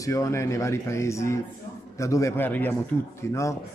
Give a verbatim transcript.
nei vari paesi da dove poi arriviamo tutti, no?